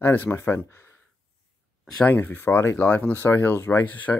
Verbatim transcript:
And this is my friend Shane, every Friday live on the Surrey Hills Racer Show.